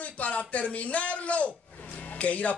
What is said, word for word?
Y para terminarlo, que ir a